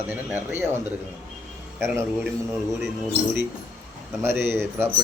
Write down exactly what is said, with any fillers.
பார்த்தீங்கன்னா நிறையா வந்திருக்குங்க. இரநூறு கோடி, முந்நூறு கோடி, நூறு கோடி இந்த மாதிரி ப்ராப்பர்ட்டி